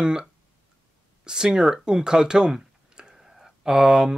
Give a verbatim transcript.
Um, singer Um Kulthum. Um,